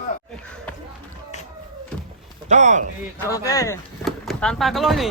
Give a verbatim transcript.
Col. Oke. Tanpa keluh nih.